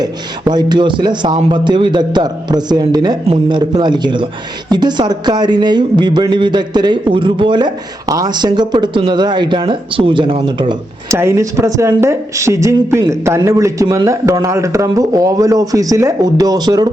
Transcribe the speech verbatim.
White ഹൗസിലെ സാമ്പത്തിക വിദഗ്ധർ പ്രസിഡന്റിന് മുന്നറിയിപ്പ് നൽകിയിരുന്നു. ഇത് സർക്കാരിനെയും വിപണി വിദഗ്ധരെയും ഒരുപോലെ ആശങ്കപ്പെടുത്തുന്നതായിട്ടാണ് സൂചന വന്നിട്ടുള്ളത്. ചൈനീസ് പ്രസിഡന്റ് ഷി ജിൻപിങ് തന്നെ വിളിക്കുമെന്ന് ഡൊണാൾഡ് ട്രംപ് ഓവൽ ഓഫീസിലെ ഉദ്യോഗസ്ഥരോട്